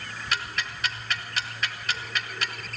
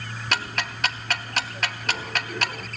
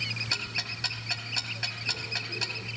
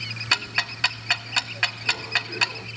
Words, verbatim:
(no speech)